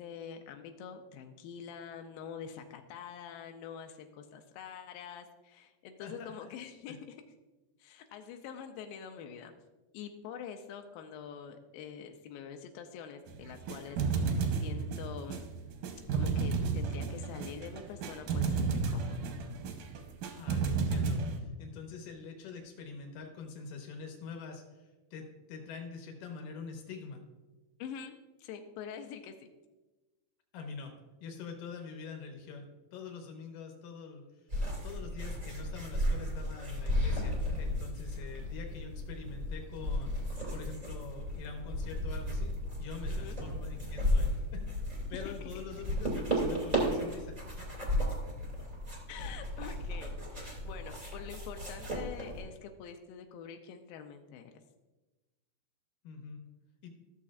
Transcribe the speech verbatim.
este ámbito tranquila, no desacatada, no hace cosas raras. Entonces, como que así se ha mantenido mi vida. Y por eso, cuando eh, si me veo en situaciones en las cuales siento como que tendría que salir de mi persona, pues me como. Ah, entiendo. Entonces el hecho de experimentar con sensaciones nuevas te, te traen de cierta manera un estigma. Ujú, sí, podría decir que sí. A mí no. Yo estuve toda mi vida en religión. Todos los domingos, todo, todos los días que no estaba en la escuela estaba en la iglesia. Entonces el día que yo experimenté con, por ejemplo, ir a un concierto o algo así, yo me transformo en quien soy. Pero todos los domingos me presento con esa misa. Ok, bueno, pues lo importante es que pudiste descubrir quién realmente eres. Uh-huh. ¿Y